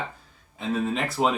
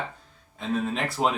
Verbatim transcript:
And then the next one